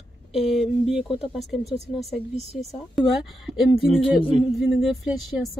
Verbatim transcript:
et m'biye content parce que me sorti dans cette vicieux ça. Tu vois, et me vine réfléchir ensemble.